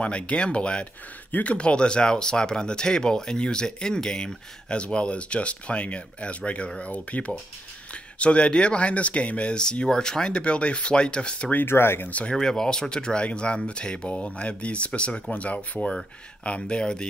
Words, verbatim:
want to gamble at, you can pull this out, slap it on the table, and use it in-game as well as just playing it as regular old people. So the idea behind this game is you are trying to build a flight of three dragons. So here we have all sorts of dragons on the table, and I have these specific ones out for, um, they are the